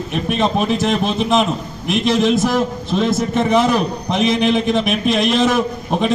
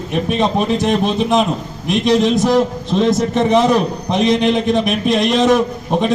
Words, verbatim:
ఎంపీగా పోటీ చేయబోతున్నాను. మీకే తెలుసు, సురేష్ శెట్కర్ గారు పదిహేను ఏళ్ల కింద ఎంపీ అయ్యారు. ఒకటి